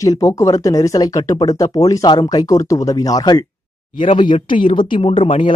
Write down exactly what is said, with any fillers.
ஆற்றில் போக்குவரத்து நெரிசலை கட்டுப்படுத்த போலீசாரும் கைகோர்த்து உதவினார்கள். இரவு எட்டு இருபத்தி மூன்று மணியளவில்